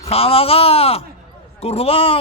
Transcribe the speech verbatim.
खावागा कुर्बान